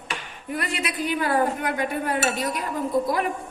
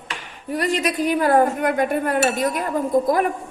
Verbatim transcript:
Viewers ये देखिए हमारा बैटर हमारा रेडी हो गया। अब हम कोको वाला